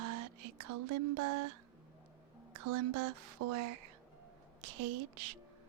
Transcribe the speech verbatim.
a kalimba, kalimba for cage,